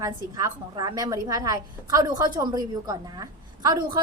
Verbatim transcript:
การสินค้าของร้านแม่มะลิผ้าไทยเข้าดูเข้าชมรีวิวก่อนนะเข้าดูเข้า